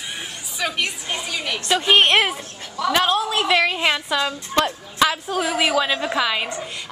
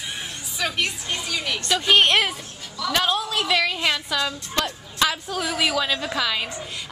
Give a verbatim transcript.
So he's, he's unique. So he is not only very handsome, but absolutely one of a kind.